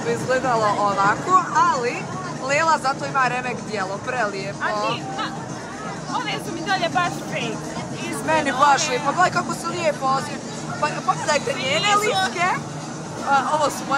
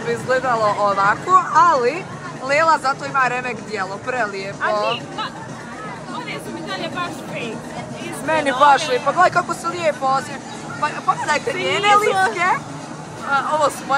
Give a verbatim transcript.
bi izgledalo ovako, ali Lela zato ima remek dijelo, prelijepo. Ove su mi dalje baš fake. Meni baš lijepo, gledaj kako su lijepo. Pa pogledajte njene lipke. Ovo su moje